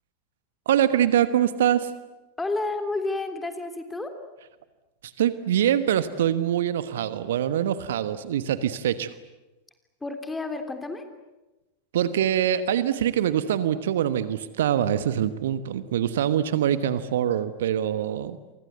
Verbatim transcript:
Hola, Carita, ¿cómo estás? Hola, muy bien, gracias. ¿Y tú? Estoy bien, pero estoy muy enojado. Bueno, no enojado, estoy satisfecho. ¿Por qué? A ver, cuéntame. Porque hay una serie que me gusta mucho, bueno, me gustaba, ese es el punto. Me gustaba mucho American Horror, pero